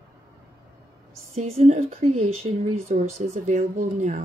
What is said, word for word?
Season of Creation resources available now.